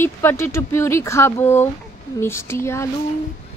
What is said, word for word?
potato puree খাবো, মিষ্টি আলু